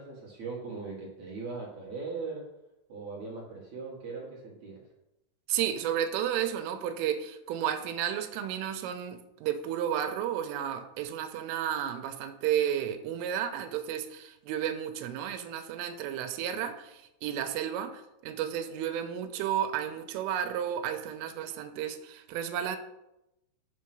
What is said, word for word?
sensación como de que te ibas a caer o había más presión? ¿Qué era lo que sentías? Sí, sobre todo eso, ¿no? Porque como al final los caminos son de puro barro, o sea, es una zona bastante húmeda, entonces llueve mucho, ¿no? Es una zona entre la sierra y la selva, entonces llueve mucho, hay mucho barro, hay zonas bastante resbaladitas